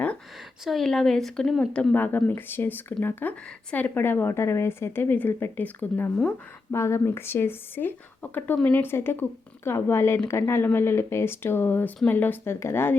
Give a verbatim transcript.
So ఇలా వేసుకుని మొత్తం బాగా మిక్స్ చేసుకున్నాక సరిపడా వాటర్ వేసి అయితే విజిల్ పెట్టేసుకుందాము. బాగా మిక్స్ చేసి ఒక టూ మినిట్స్ అయితే కుక్ అవ్వాలి, ఎందుకంటే అల్లం వెల్లుల్లి పేస్ట్ స్మెల్ వస్తుంది కదా, అది